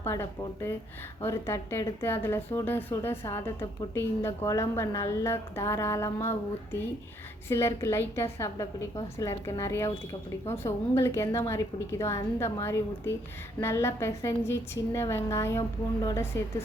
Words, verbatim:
சாப்பாடை போட்டு ஒரு தட்டெடுத்து அதில் சுட சுட சாதத்தை போட்டு இந்த குழம்ப நல்லா தாராளமாக ஊற்றி, சிலருக்கு லைட்டாக சாப்பிட பிடிக்கும், சிலருக்கு நிறையா ஊற்றிக்க பிடிக்கும். ஸோ உங்களுக்கு எந்த மாதிரி பிடிக்குதோ அந்த மாதிரி ஊற்றி நல்லா பிசைஞ்சி சின்ன வெங்காயம் பூண்டோடு சேர்த்து